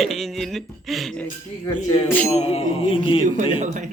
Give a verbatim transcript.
engine কি করছে